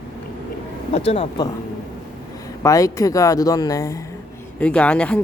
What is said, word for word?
맞잖아 아빠. 마이크가 늦었네. 여기 안에 한